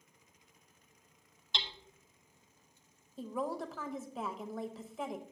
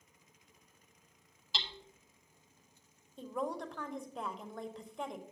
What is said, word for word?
He rolled upon his back and lay pathetic